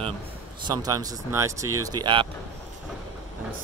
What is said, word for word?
Um, sometimes it's nice to use the app